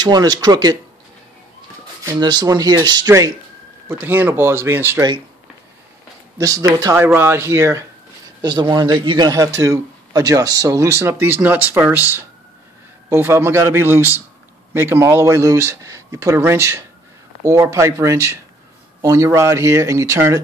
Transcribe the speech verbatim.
This one is crooked, and this one here is straight, with the handlebars being straight. This little tie rod here is the one that you're going to have to adjust. So loosen up these nuts first. Both of them are got to be loose. Make them all the way loose. You put a wrench or a pipe wrench on your rod here and you turn it